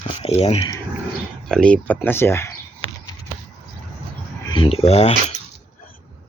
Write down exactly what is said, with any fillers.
Ayan, kalipat na siya, di ba?